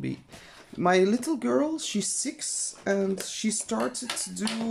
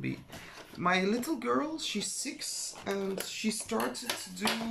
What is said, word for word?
My little girl, she's six, and she started to do